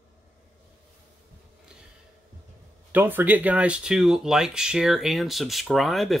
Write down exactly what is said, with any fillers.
Don't forget, guys, to like, share, and subscribe. If